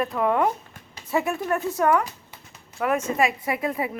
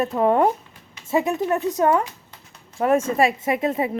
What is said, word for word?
Cycle তুলে দিছ ভালো হয়েছে, থাক সাইকেল থাক।